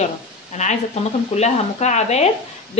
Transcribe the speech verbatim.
انا عايزه الطماطم كلها مكعبات